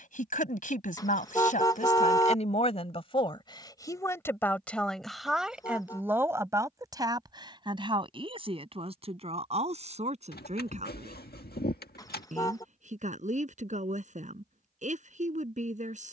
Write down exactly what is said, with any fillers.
He couldn't keep his mouth shut this time any more than before. He went about telling high and low about the tap and how easy it was to draw all sorts of drink out of it. He got leave to go with them, if he would be their